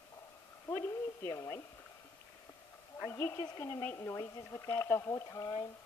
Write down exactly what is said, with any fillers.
What are you doing? Are you just going to make noises with that the whole time?